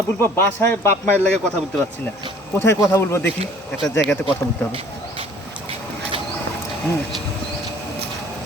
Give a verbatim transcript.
বলবো বাসায় বাপ মায়ের লাগে কথা বলতে পারছি না, কোথায় কথা বলবো দেখি, একটা জায়গাতে কথা বলতে হবে। হুম